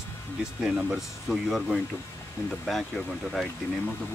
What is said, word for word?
display numbers. So you are going to, in the back, you are going to write the name of the book.